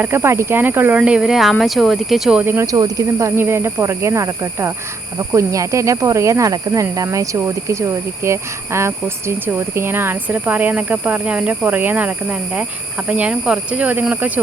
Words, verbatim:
അവർക്ക് പഠിക്കാനൊക്കെ ഉള്ളതുകൊണ്ട് ഇവർ അമ്മ ചോദിക്കുക ചോദ്യങ്ങൾ ചോദിക്കുന്നു പറഞ്ഞ് ഇവരെൻ്റെ പുറകെ നടക്കും കേട്ടോ. അപ്പോൾ കുഞ്ഞാറ്റ എൻ്റെ പുറകെ നടക്കുന്നുണ്ട്. അമ്മ ചോദിക്കുക ചോദിക്കുക ക്വസ്റ്റ്യൻ ചോദിക്കുക ഞാൻ ആൻസർ പറയാമെന്നൊക്കെ പറഞ്ഞ് അവൻ്റെ പുറകെ നടക്കുന്നുണ്ട്. അപ്പോൾ ഞാൻ കുറച്ച് ചോദ്യങ്ങളൊക്കെ